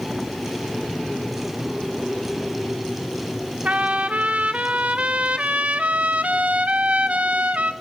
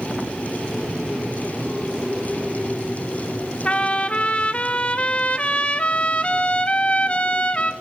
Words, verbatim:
(no speech)